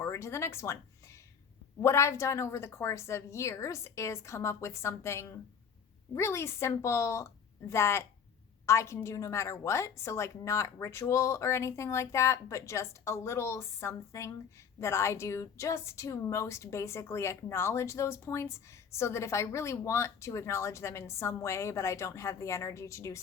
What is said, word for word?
forward to the next one. What I've done over the course of years is come up with something really simple that I can do no matter what. So like not ritual or anything like that, but just a little something that I do just to most basically acknowledge those points, so that if I really want to acknowledge them in some way, but I don't have the energy to do